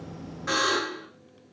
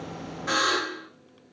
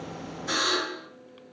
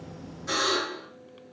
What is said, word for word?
(no speech)